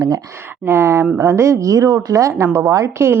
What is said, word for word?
வந்து ஈரோட்டில் நம்ம வாழ்க்கையில்